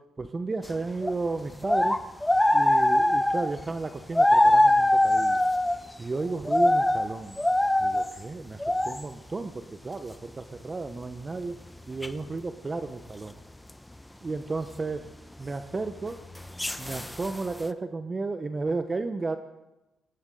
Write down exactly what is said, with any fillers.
Pues un día se habían ido mis padres y, y claro, yo estaba en la cocina preparando un bocadillo y oigo ruido en el salón. Digo, ¿qué? Me asusté un montón porque claro, la puerta cerrada, no hay nadie y oí un ruido claro en el salón. Y entonces me acerco, me asomo la cabeza con miedo y me veo que hay un gato